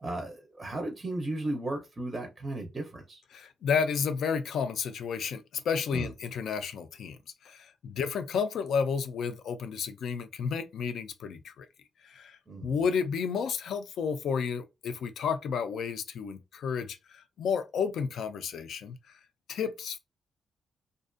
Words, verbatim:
Uh, how do teams usually work through that kind of difference? That is a very common situation, especially Mm, in international teams. Different comfort levels with open disagreement can make meetings pretty tricky. mm. Would it be most helpful for you if we talked about ways to encourage more open conversation, tips